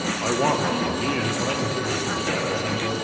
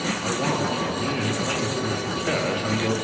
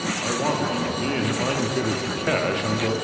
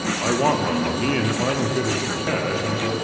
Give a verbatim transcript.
I want one. Me and him, I'm going to sit here for cash until